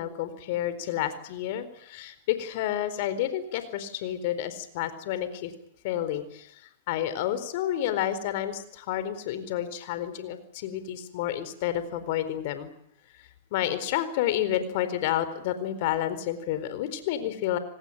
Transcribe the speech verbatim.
compared to last year because I didn't get frustrated as fast when I keep failing. I also realized that I'm starting to enjoy challenging activities more instead of avoiding them. My instructor even pointed out that my balance improved, which made me feel